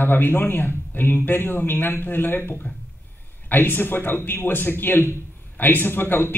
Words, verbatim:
a Babilonia, el imperio dominante de la época. Ahí se fue cautivo Ezequiel, ahí se fue cautivo